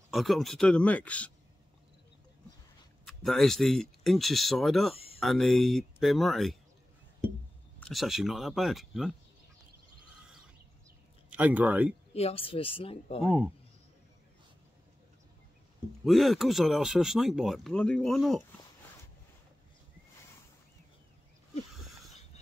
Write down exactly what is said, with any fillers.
I got them to do the mix. That is the Inch's cider and the Birra Moretti. It's actually not that bad, you know. Ain't great. He asked for a snake bite. Oh. Well, yeah, of course I'd ask for a snake bite. Bloody, why not?